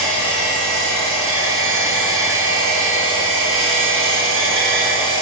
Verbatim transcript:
(no speech)